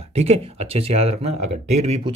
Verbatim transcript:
ठीक है, अच्छे से याद रखना। अगर डेट भी पूछ